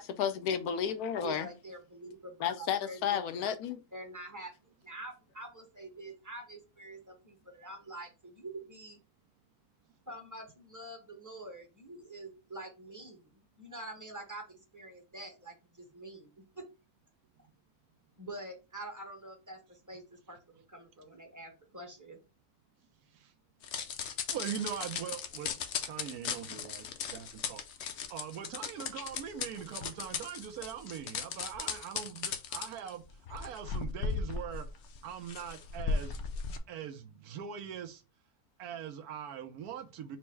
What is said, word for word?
Supposed to be a believer or like they're a believer, not satisfied with nothing? They're not happy. Now, I, I will say this. I've experienced some people that I'm like, for you to be talking about you love the Lord, you is like mean. You know what I mean? Like, I've experienced that. Like, you just mean. But I, I don't know if that's the space this person was coming from when they asked the question. Well, you know, I dwelt with Tanya ain't on here, right? That's his fault. Uh, but Tanya done called me mean a couple of times. Tanya just say I'm mean. I, I, I don't. I have. I have some days where I'm not as as joyous as I want to be.